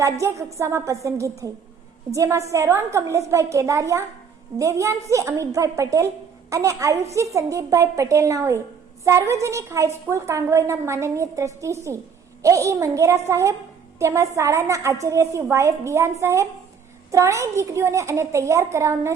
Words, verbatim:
રાજ્ય કક્ષામાં પસંદગી થઈ, જેમાં શેરોન કમલેશભાઈ કેદારિયા, દેવ્યાંશી અમિતભાઈ પટેલ અને આયુષી સંદીપભાઈ પટેલનાઓએ સાર્વજનિક હાઈસ્કૂલ કાંગોઈના માનનીય ટ્રસ્ટી શ્રી એ ઈ મંગેરા સાહેબ તેમજ શાળાના આચાર્ય શ્રી વાય એફ દિયાન સાહેબ ત્રણેય દીકરીઓને અને તૈયાર કરાવનાર